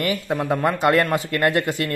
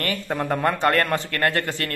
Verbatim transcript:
Nih, teman-teman, kalian masukin aja ke sini.